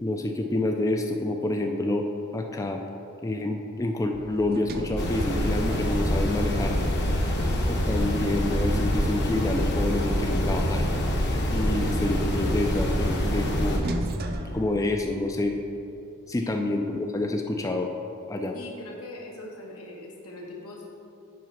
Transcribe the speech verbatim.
No sé qué opinas de esto, como por ejemplo acá en, en Colombia he escuchado que dicen que las mujeres no saben manejar, o también a veces dicen que ya no jóvenes no quieren trabajar. Y estoy de, de, de, como de eso, no sé si también los hayas escuchado allá. Sí, creo que esos eh, estereotipos